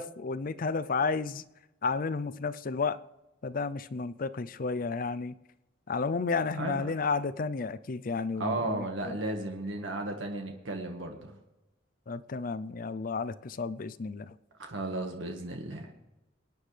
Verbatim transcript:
والمية هدف عايز اعملهم في نفس الوقت، فده مش منطقي شوية يعني. على العموم يعني احنا علينا ايوه. قعدة تانية اكيد يعني و... اه لا، لازم لينا قعدة تانية نتكلم برضه. طب تمام، يلا على اتصال بإذن الله. خلاص بإذن الله.